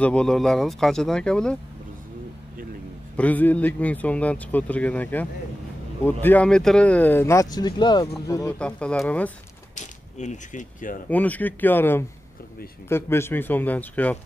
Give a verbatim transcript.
Bolalarimiz qanchadan aka bular? bir yuz ellik ming so'mdan chiqib o'tirgan ekan. Bu diametri natchiliklar bir yuz ellik taftalarimiz o'n uch ga ikki yarim. o'n uch ga ikki yarim. qirq besh ming so'mdan chiqyapti.